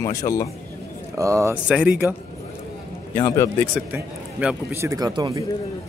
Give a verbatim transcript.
माशाल्लाह सहरी का यहाँ पे आप देख सकते हैं। मैं आपको पीछे दिखाता हूँ अभी।